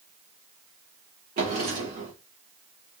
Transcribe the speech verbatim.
(no speech)